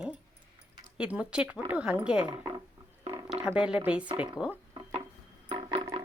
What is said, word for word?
ಇದು ಮುಚ್ಚಿಟ್ಬಿಟ್ಟು ಹಾಗೆ ಹಬೆಯಲ್ಲೇ ಬೇಯಿಸಬೇಕು.